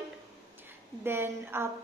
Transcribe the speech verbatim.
Then up